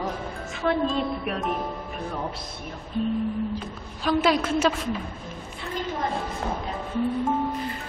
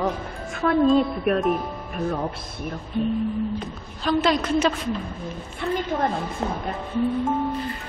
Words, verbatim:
선이 구별이 별로 없이 이렇게 음, 상당히 큰 작품이에요. 삼 미터가 넘습니다. 음.